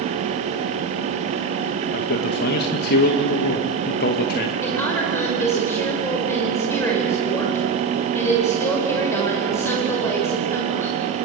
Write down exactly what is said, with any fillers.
I've got the finest material in the world. Called a train. An otter hunt is a cheerful and experienced sport, and it is still carried on in some of the lakes of Comox.